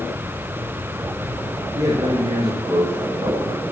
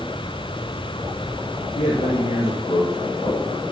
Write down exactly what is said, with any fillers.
He had many years of growth.